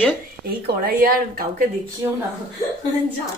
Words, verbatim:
এই কড়াই আর কাউকে দেখিও না।